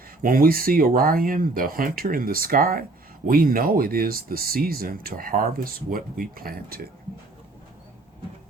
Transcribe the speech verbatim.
When we see Orion, the hunter in the sky, we know it is the season to harvest what we planted.